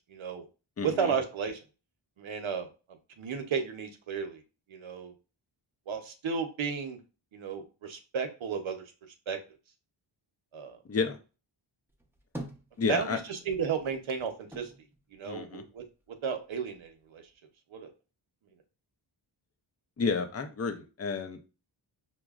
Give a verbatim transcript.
you know, without Mhm. isolation. And, uh, um, communicate your needs clearly, you know, while still being, you know, respectful of others' perspectives. Uh, Yeah. Yeah, Boundaries I just seem to help maintain authenticity, you know, w- Mhm. with without alienating relationships. What a, I mean, Yeah, I agree, and